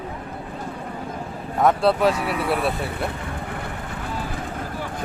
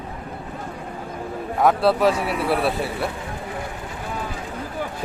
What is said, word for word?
আট দাঁত বয়সে কিন্তু গরু দর্শক এগুলো।